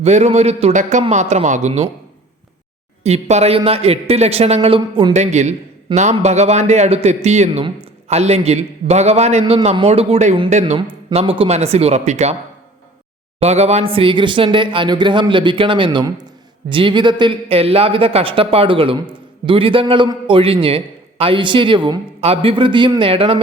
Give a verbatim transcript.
വെറുമൊരു തുടക്കം മാത്രമാകുന്നു. ഇപ്പറയുന്ന എട്ട് ലക്ഷണങ്ങളും ഉണ്ടെങ്കിൽ നാം ഭഗവാന്റെ അടുത്തെത്തിയെന്നും അല്ലെങ്കിൽ ഭഗവാൻ എന്നും നമ്മോടുകൂടെ ഉണ്ടെന്നും നമുക്ക് മനസ്സിലുറപ്പിക്കാം. ഭഗവാൻ ശ്രീകൃഷ്ണന്റെ അനുഗ്രഹം ലഭിക്കണമെന്നും ജീവിതത്തിൽ എല്ലാവിധ കഷ്ടപ്പാടുകളും ദുരിതങ്ങളും ഒഴിഞ്ഞ് ഐശ്വര്യവും അഭിവൃദ്ധിയും നേടണം